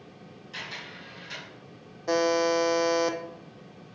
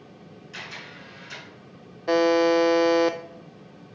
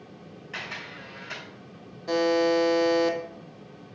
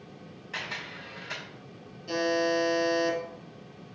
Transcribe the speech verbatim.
(no speech)